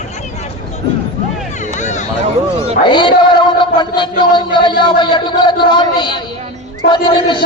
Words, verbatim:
ఐదవ రౌండ్ పన్నెండు వందల యాభై అడుగుల దూరాన్ని పది నిమిషాలు